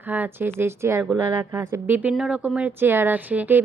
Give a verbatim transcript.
রাখা আছে, যে চেয়ারগুলো রাখা আছে, বিভিন্ন রকমের চেয়ার আছে।